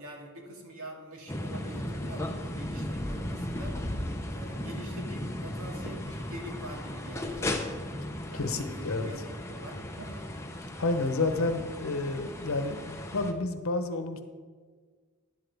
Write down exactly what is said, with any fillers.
Yani bir kısmı yanlış, geliştirdiği potansiyel geri var. Kesinlikle evet. Aynen zaten e, yani tabii biz bazı olumsuz